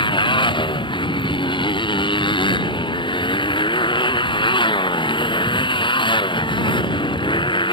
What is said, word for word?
(no speech)